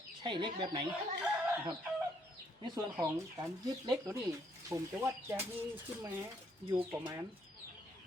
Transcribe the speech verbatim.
ใช่เหล็กแบบไหนนะครับในส่วนของการยึดเหล็กตัวนี้ผมจะวัดจากนี้ขึ้นมาอยู่ประมาณ